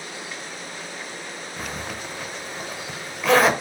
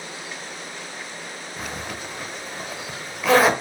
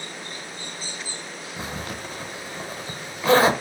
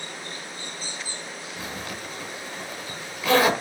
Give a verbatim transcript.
(no speech)